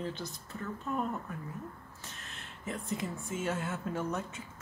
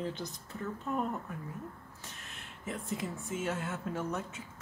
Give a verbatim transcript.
Just put her paw on me. Yes, you can see I have an electric